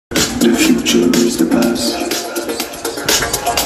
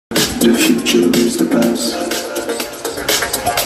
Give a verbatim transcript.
The future is the past.